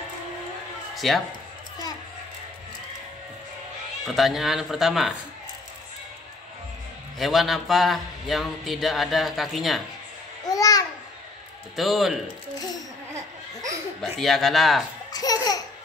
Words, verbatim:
Siap? Siap. Pertanyaan pertama. Hewan apa yang tidak ada kakinya? Ular. Betul. Mbak Tia kalah.